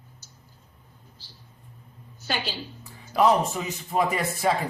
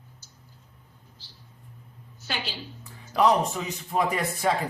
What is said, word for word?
Second. Oh, so you support their second.